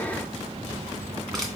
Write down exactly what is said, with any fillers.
(no speech)